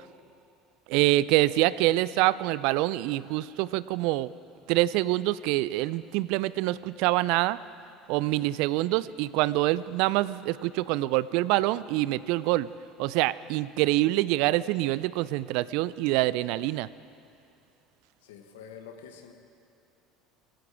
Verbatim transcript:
eh, que decía que él estaba con el balón y justo fue como tres segundos que él simplemente no escuchaba nada, o milisegundos, y cuando él nada más escuchó cuando golpeó el balón y metió el gol. O sea, increíble llegar a ese nivel de concentración y de adrenalina.